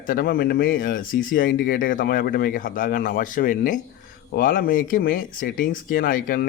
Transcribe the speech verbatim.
ඇත්තටම මෙන්න මේ C C I ඉන්ඩිකේටර් එක තමයි අපිට මේක හදාගන්න අවශ්‍ය වෙන්නේ. ඔයාලා මේකේ මේ settings කියන icon